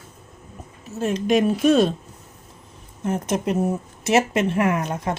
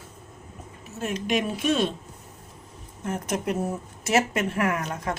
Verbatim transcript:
เลขเด่นคืออาจจะเป็นเจ็ดเป็นห้าล่ะค่ะ